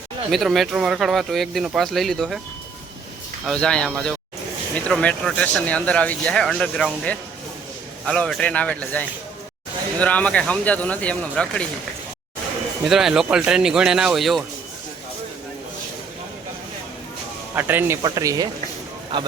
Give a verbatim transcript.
મિત્રો મેટ્રોમાં રખડવા તો એક દિનનો પાસ લઈ લીધો છે. હવે જાય આમાં જો મિત્રો મેટ્રો સ્ટેશનની અંદર આવી ગયા છે, અંડરગ્રાઉન્ડ છે. હાલો હવે ટ્રેન આવે એટલે જાય. મિત્રો આમાં કંઈ સમજાતું નથી, એમને રખડી છે. મિત્રો અહીં લોકલ ટ્રેનની ગોણે ના હોય જો આ ટ્રેનની પટરી છે. આ